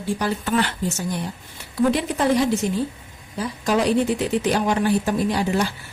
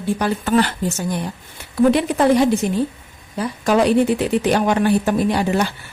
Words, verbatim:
di paling tengah biasanya ya. Kemudian kita lihat di sini ya, kalau ini titik-titik yang warna hitam ini adalah